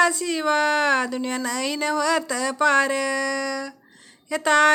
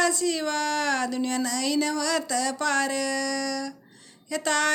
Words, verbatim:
शिवा दुनिया नहीं न होत पार हे